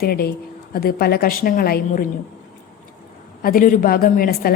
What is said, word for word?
ഇതിനിടെ അത് പല കഷ്ണങ്ങളായി മുറിഞ്ഞു. അതിലൊരു ഭാഗം വീണ സ്ഥലം